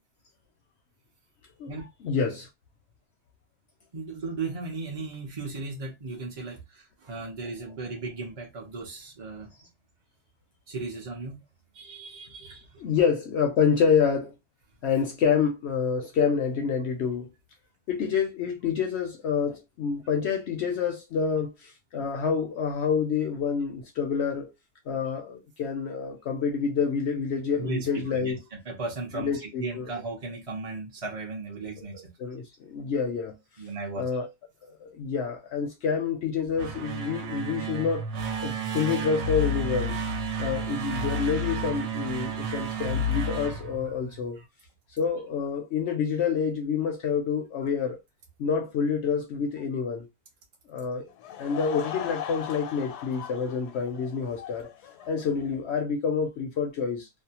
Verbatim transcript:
Yes. Do, so do you have any any few series that you can say like uh, there is a very big impact of those uh, series on you? Yes, uh, Panchayat and Scam uh, Scam nineteen ninety-two. It teaches it teaches us uh, Panchayat teaches us the uh, how uh, how the one struggler uh, can uh, compete with the village village Village village people, yes. life, A person from village city and co- people. how can he come and survive in the village nature? So Yes. yeah, yeah. When I was, Uh, yeah, and scam teaches us we, we should not fully trust on anyone. Uh, it- there may be some mm, some scams with us uh, also. So uh, in the digital age, we must have to aware, not fully trust with anyone. Uh, and the O T T platforms like Netflix, Amazon Prime, Disney Hotstar, and Sony Live are become a preferred choice